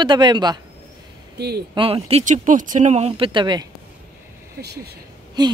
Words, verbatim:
Padabemba. Ti. Oh, ti chukpo, suno mang pitabe.